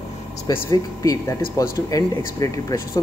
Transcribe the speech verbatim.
specific peak, that is positive end expiratory pressure. So